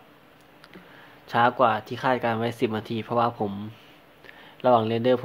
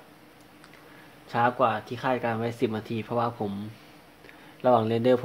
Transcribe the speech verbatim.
ช้ากว่าที่คาดการไว้สิบนาทีเพราะว่าผมระหว่างเรนเดอร์